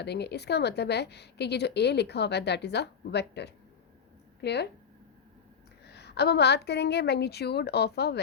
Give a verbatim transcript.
देंगे। इसका मतलब है कि ये जो ए लिखा हुआ है that is a vector. Clear. अब हम बात करेंगे मैग्नीट्यूड ऑफ अ